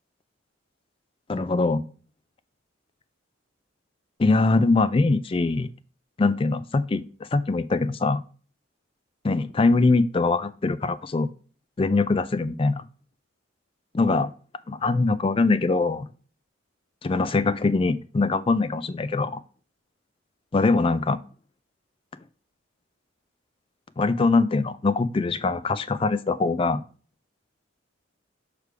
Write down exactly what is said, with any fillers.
なるほど。いやー、でもまあ、命日、なんていうの、さっき、さっきも言ったけどさ、何、タイムリミットが分かってるからこそ、全力出せるみたいなのが、まあ、あんのか分かんないけど、自分の性格的に、そんな頑張んないかもしれないけど、まあでもなんか、割となんていうの、残ってる時間が可視化されてた方が、